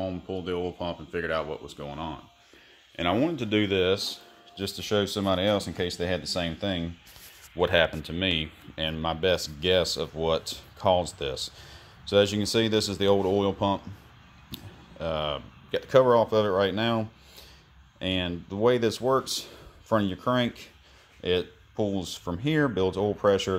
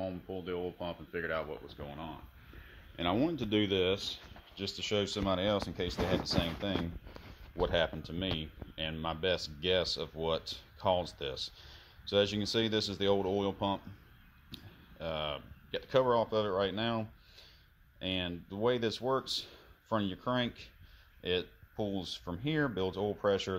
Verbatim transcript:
home, pulled the oil pump, and figured out what was going on. And I wanted to do this just to show somebody else, in case they had the same thing, what happened to me and my best guess of what caused this. So as you can see, this is the old oil pump. Uh, got the cover off of it right now, and the way this works, front of your crank, it pulls from here, builds oil pressure,